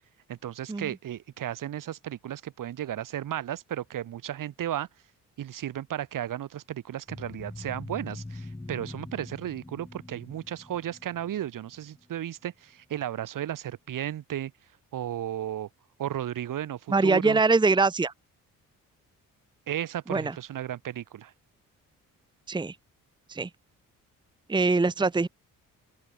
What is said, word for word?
Entonces, que, Mm. eh, que hacen esas películas que pueden llegar a ser malas, pero que mucha gente va y le sirven para que hagan otras películas que en realidad sean buenas. Pero eso me parece ridículo porque hay muchas joyas que han habido. Yo no sé si tú te viste El abrazo de la serpiente o, o Rodrigo de No María Futuro. Llena eres de gracia. Esa, por ejemplo, Buena, es una gran película. sí, sí. Eh, la estrategia